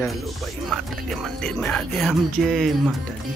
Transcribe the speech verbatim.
चलो भाई माता के मंदिर में आ गए हम। जय माता दी।